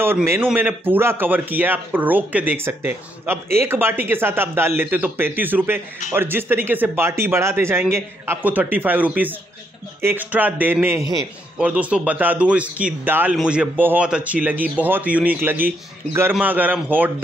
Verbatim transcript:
और मेनू मैंने पूरा कवर किया है, आप रोक के देख सकते हैं। अब एक बाटी के साथ आप दाल लेते तो पैंतीस रुपये, और जिस तरीके से बाटी बढ़ाते जाएंगे आपको थर्टी फाइव रुपीज़ एक्स्ट्रा देने हैं। और दोस्तों बता दूं, इसकी दाल मुझे बहुत अच्छी लगी, बहुत यूनिक लगी, गर्मा गर्म हॉट